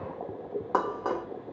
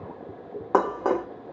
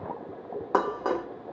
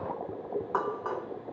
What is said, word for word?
(no speech)